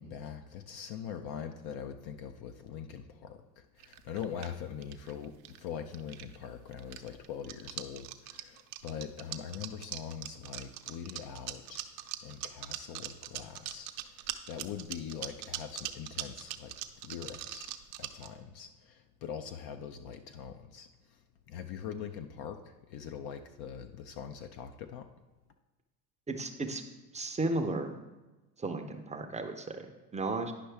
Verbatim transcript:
back. That's a similar vibe that I would think of with Linkin Park. Now, don't laugh at me for for liking Linkin Park when I was like twelve years old, but um, I remember songs like Bleed It Out and Castle of Glass that would be like have some intense like lyrics at times, but also have those light tones. Have you heard Linkin Park? Is it like the the songs I talked about? It's it's similar to Linkin Park, I would say. Not